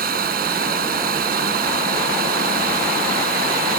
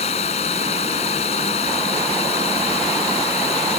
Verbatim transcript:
(no speech)